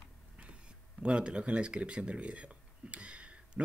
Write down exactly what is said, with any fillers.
Bueno, te lo dejo en la descripción del video.